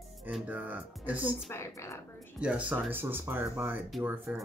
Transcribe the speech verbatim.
And uh, it's, it's inspired by that version. Yeah, sorry, it's inspired by Dior Fair